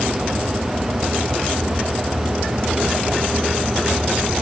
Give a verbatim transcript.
(no speech)